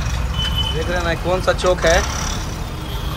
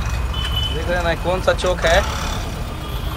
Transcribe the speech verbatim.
देख रहे हैं ना कौन सा चौक है।